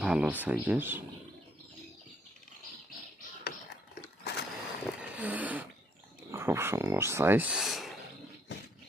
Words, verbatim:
ভালো সাইজের। খুব সুন্দর সাইজ।